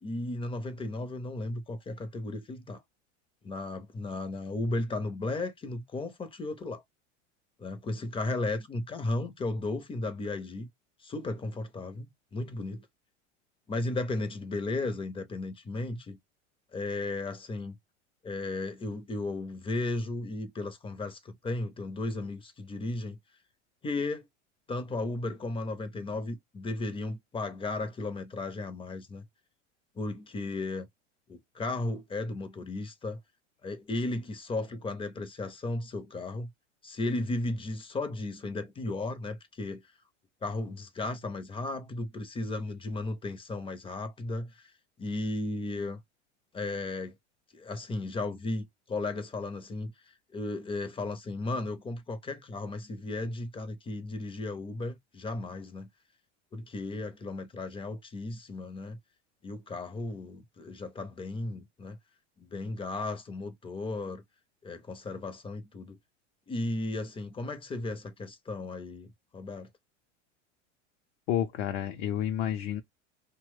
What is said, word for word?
e na noventa e nove eu não lembro qual que é a categoria que ele tá. Na, na, na Uber ele tá no Black, no Comfort e outro lá, né? Com esse carro elétrico, um carrão, que é o Dolphin da B Y D, super confortável, muito bonito. Mas independente de beleza, independentemente, é, assim, é, eu, eu vejo, e pelas conversas que eu tenho, tenho dois amigos que dirigem, que tanto a Uber como a noventa e nove deveriam pagar a quilometragem a mais, né? Porque o carro é do motorista, é ele que sofre com a depreciação do seu carro. Se ele vive de, só disso, ainda é pior, né? Porque o carro desgasta mais rápido, precisa de manutenção mais rápida. E, é, assim, já ouvi colegas falando assim, eh, eh, falam assim, mano, eu compro qualquer carro, mas se vier de cara que dirigia Uber, jamais, né? Porque a quilometragem é altíssima, né? E o carro já está bem, né? Bem gasto, motor, eh, conservação e tudo. E assim, como é que você vê essa questão aí, Roberto? Pô, cara, eu imagino.